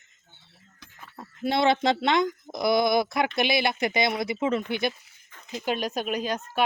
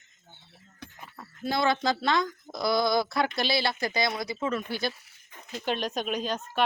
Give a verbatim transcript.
नवरात्रात ना खारकं लय लागते त्यामुळे ती फोडून ठेवायच्यात. इकडलं सगळं हे असं